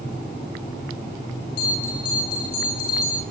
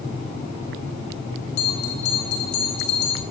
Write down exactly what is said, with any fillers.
(no speech)